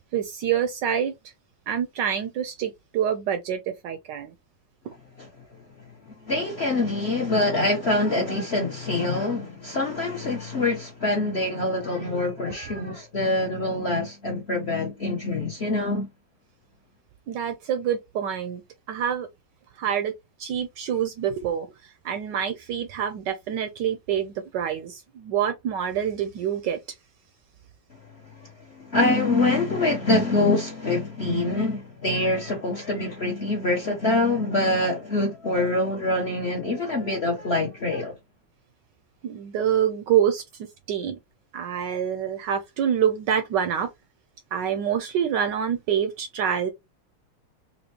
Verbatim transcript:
Riskier side. I'm trying to stick to a budget if I can. They can be, but I found a decent sale. Sometimes it's worth spending a little more for shoes that will last and prevent injuries, you know? That's a good point. I have had cheap shoes before, and my feet have definitely paid the price. What model did you get? I went with the Ghost fifteen. They're supposed to be pretty versatile, but good for road running and even a bit of light trail. The Ghost fifteen. I'll have to look that one up. I mostly run on paved trail